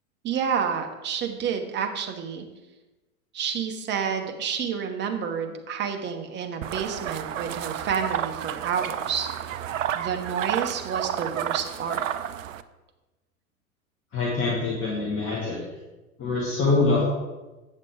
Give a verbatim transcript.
Yeah, she did actually. She said she remembered hiding in a basement with her family for hours. The noise was the worst part. I can't even imagine. We're so loud.